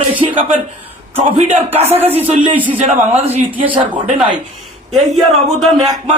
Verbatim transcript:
Asia কাপের ট্রফিটার কাছাকাছি চলে এসেছি, যেটা বাংলাদেশের ইতিহাসে আর ঘটে নাই। এই আর অবদান একমাত্র